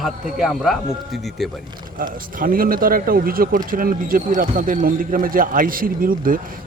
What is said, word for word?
হাত থেকে আমরা মুক্তি দিতে পারি। স্থানীয় নেতারা একটা অভিযোগ করছিলেন বিজেপির আপনাদের নন্দীগ্রামে যে আইসির বিরুদ্ধে